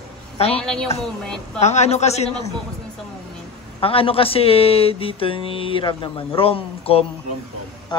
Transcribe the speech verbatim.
Ang, lang yung moment. Ang ano kasi na mag-focus sa moment. Ang ano kasi dito ni Rob naman, rom-com. Rom-com.